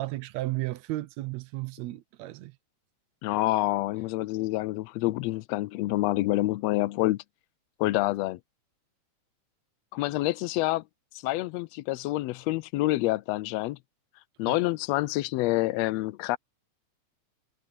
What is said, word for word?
Mathematik schreiben wir vierzehn bis fünfzehn Uhr dreißig. Oh, ich muss aber tatsächlich sagen, so, so gut ist es gar nicht für Informatik, weil da muss man ja voll, voll da sein. Guck mal, es haben letztes Jahr zweiundfünfzig Personen eine fünf null gehabt anscheinend. neunundzwanzig eine ähm,